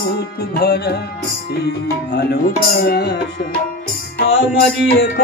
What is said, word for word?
বুক ভরা এই ভালোবাসা আমারই